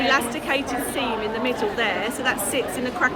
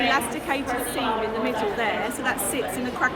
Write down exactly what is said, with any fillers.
elasticated seam in the middle there, so that sits in the crack